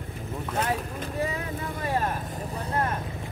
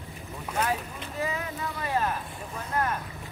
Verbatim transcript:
भाई सुन दे ना भैया, देखो ना